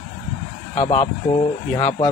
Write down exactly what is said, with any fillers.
अब आपको यहाँ पर